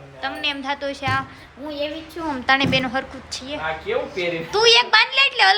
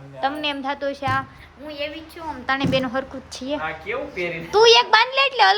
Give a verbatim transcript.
તમને એમ થતું છે આ હું એવી જ છું તને બેનો હરખું જ છીએ તું એક બાંધ લે એટલે